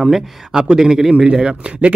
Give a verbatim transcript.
सामने आपको देखने के लिए मिल जाएगा। लेकिन